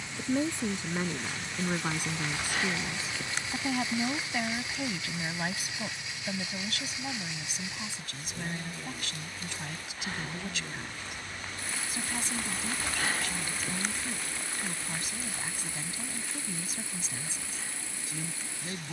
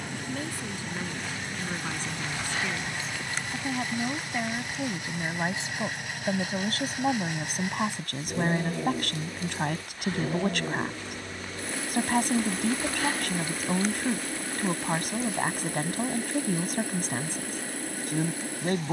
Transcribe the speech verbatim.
It may seem to many, in revising their experience, that they have no fairer page in their life's book than the delicious memory of some passages wherein affection contrived to give a witchcraft, surpassing the deep attraction of its own truth to a parcel of accidental and trivial circumstances.